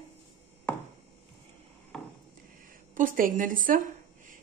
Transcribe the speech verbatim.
पुसते एक ना दिसतं